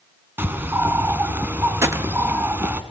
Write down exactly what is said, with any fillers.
(no speech)